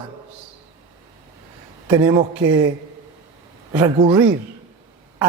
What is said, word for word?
Tenemos que recurrir